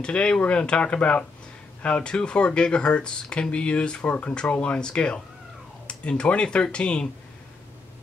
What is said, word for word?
Today we're going to talk about how two point four gigahertz can be used for a control line scale. In twenty thirteen,